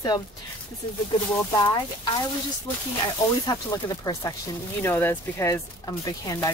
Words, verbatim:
So this is the Goodwill bag. I was just looking, I always have to look at the purse section. You know this because I'm a big handbag